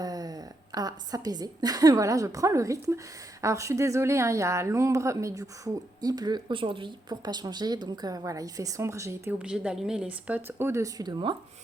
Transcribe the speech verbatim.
euh, à s'apaiser. Voilà, je prends le rythme. Alors je suis désolée, hein, il y a l'ombre, mais du coup il pleut aujourd'hui pour pas changer. Donc euh, voilà, il fait sombre, j'ai été obligée d'allumer les spots au-dessus de moi.